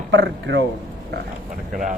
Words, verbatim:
upper ground. Nah, upper ground.